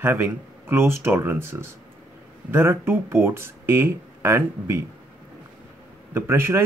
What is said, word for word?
having closed tolerances. There are two ports A and B. The pressurized